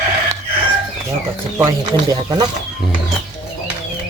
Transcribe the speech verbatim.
เดี๋ยวก็สิปล่อยให้เพิ่นแบกกันเนาะ